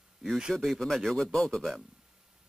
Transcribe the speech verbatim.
You should be familiar with both of them.